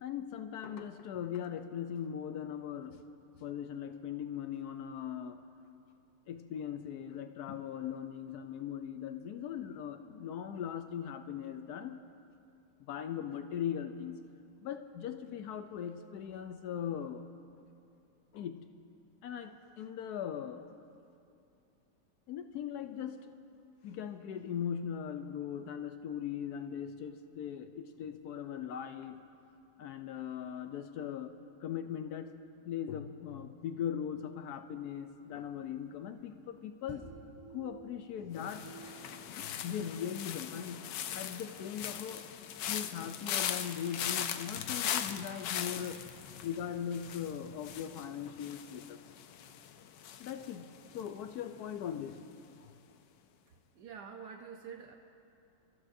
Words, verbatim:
And sometimes just uh, we are expressing more than our possession, like spending money on uh, experiences like travel, learnings, and memory that brings a uh, long lasting happiness than buying the material things. But just we have to experience uh, it. And I, in the in the thing like just we can create emotional growth and the stories, and they stays they, it stays for our life. And uh, just a commitment that plays a uh, bigger roles of happiness than our income. And people people who appreciate that, they really them. And at the end of a he is happier than they is not to decide more regardless uh, of your financial status. That's it. So what's your point on this? Yeah, what you said